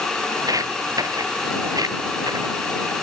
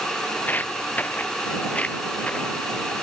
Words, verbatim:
(no speech)